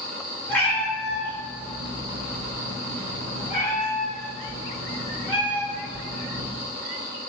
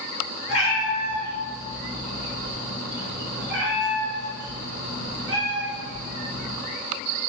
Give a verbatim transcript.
(no speech)